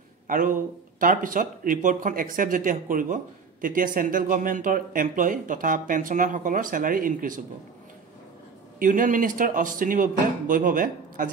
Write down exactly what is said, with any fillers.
আৰু তাৰ পিছত ৰিপৰ্টখন একসেপ্ট যেতিয়া কৰিব তেতিয়া সেন্ট্ৰেল গভৰ্নমেন্টৰ এমপ্লয়ি তথা পেনশনাৰ সকলৰ স্যালাৰি ইনক্ৰিজ হ'ব। ইউনিয়ন মিনিষ্টাৰ অশ্বিনী বৈভৱে আজি